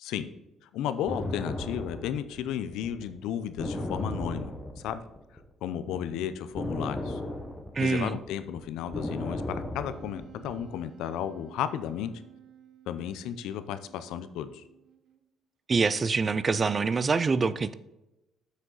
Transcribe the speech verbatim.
Sim, uma boa alternativa é permitir o envio de dúvidas de forma anônima, sabe? Como por bilhete ou formulários. Reservar um Hum, tempo no final das reuniões para cada, comen- cada um comentar algo rapidamente também incentiva a participação de todos. e essas dinâmicas anônimas ajudam quem